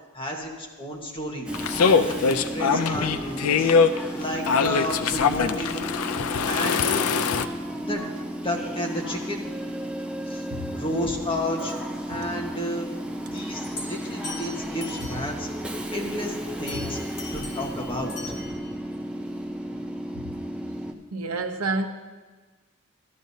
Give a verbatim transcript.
has its own story. So, das Ambi-Theo like alle the zusammen. And the duck and the chicken, roast arch, and uh, these little details gives fans endless things to talk about. Yes, and